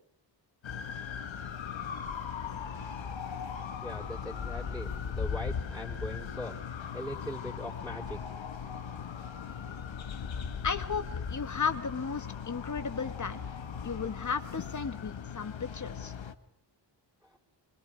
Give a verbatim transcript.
Yeah, that's exactly the vibe I'm going for. A little bit of magic. I hope you have the most incredible time. You will have to send me some pictures.